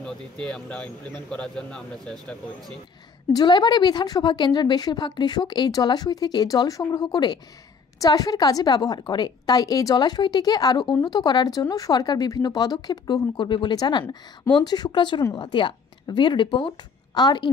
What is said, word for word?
নদীতে আমরা ইমপ্লিমেন্ট করার জন্য আমরা চেষ্টা করছি। জুলাইবাড়ি বিধানসভা কেন্দ্রের বেশিরভাগ কৃষক এই জলাশয় থেকে জল সংগ্রহ করে চাষের কাজে ব্যবহার করে, তাই এই জলাশয়টিকে আরও উন্নত করার জন্য সরকার বিভিন্ন পদক্ষেপ গ্রহণ করবে বলে জানান মন্ত্রী শুক্লাচরণ নোয়াতিয়া। ব্যুরো রিপোর্ট আর